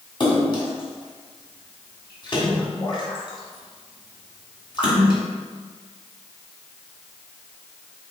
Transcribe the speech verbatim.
(no speech)